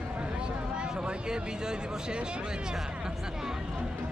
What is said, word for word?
সবাইকে বিজয় দিবসের শুভেচ্ছা।